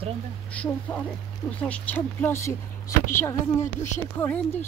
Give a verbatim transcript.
شوفاره روزش چند پلاسی سکیش اگر نیه دوشه کارندیش